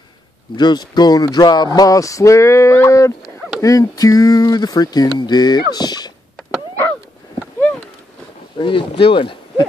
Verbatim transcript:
I'm just gonna drive my sled into the freaking ditch. What are you doing?